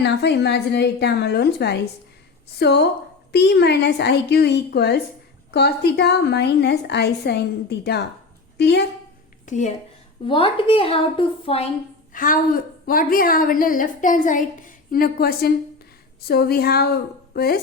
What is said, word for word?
of imaginary term alone varies. So P minus I Q equals cos theta minus I sin theta. Clear? Clear. What we have to find, how what we have in the left hand side in a question. So we have is